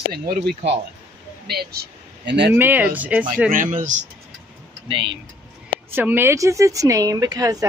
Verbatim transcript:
thing, what do we call it? Midge. And that's Midge. because it's, it's my a... grandma's name. So Midge is its name because